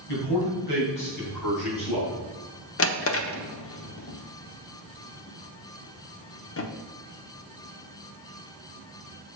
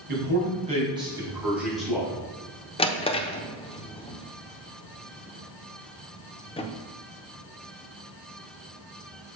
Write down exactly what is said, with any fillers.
Important dates in Pershing's Law.